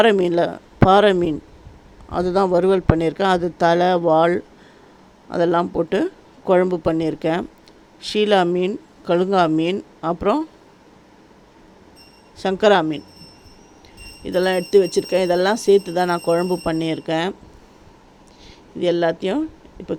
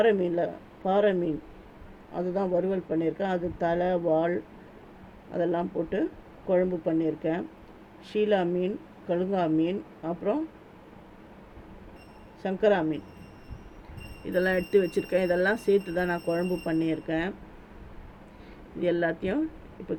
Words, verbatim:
பாறை மீனில் பாறை மீன் அதுதான் வறுவல் பண்ணியிருக்கேன். அது தலை வால் அதெல்லாம் போட்டு குழம்பு பண்ணியிருக்கேன். ஷீலா மீன், கழுங்கா மீன், அப்புறம் சங்கரா மீன் இதெல்லாம் எடுத்து வச்சுருக்கேன். இதெல்லாம் சேர்த்து தான் நான் குழம்பு பண்ணியிருக்கேன். இது எல்லாத்தையும் இப்போ